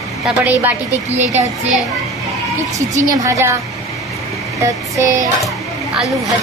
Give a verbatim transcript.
তারপরে এই বাটিতে কি, এটা হচ্ছে কি ছিচিঙে ভাজা, এটা হচ্ছে আলু ভাজা।